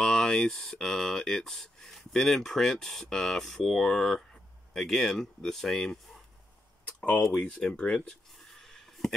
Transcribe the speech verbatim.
eyes. Uh, it's been in print uh, for, again, the same, always in print.